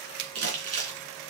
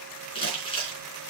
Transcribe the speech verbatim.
(no speech)